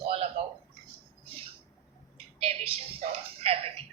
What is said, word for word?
all about divisions of hepatic.